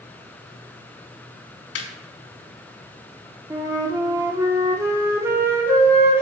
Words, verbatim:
(no speech)